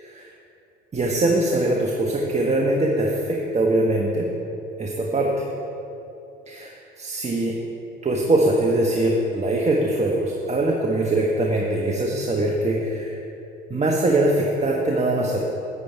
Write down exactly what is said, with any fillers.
Y hacerle saber a tu esposa que realmente te afecta, obviamente, esta parte. Si tu esposa, es decir, la hija de tus suegros, habla con ellos directamente y les hace saber que más allá de afectarte nada más a